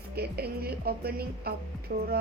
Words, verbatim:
getting opening up Aurora